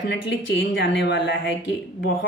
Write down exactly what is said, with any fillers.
definitely change आने वाला है कि बहुत